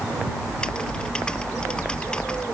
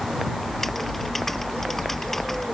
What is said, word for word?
(no speech)